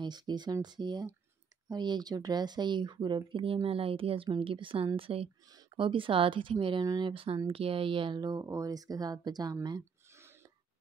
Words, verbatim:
इसकी सेंट सी है। और ये जो ड्रेस है ये हुरब के लिए मैं लाई थी हस्बैंड की पसंद से, वो भी साथ ही थे मेरे, उन्होंने पसंद किया है येलो और इसके साथ पजामा है।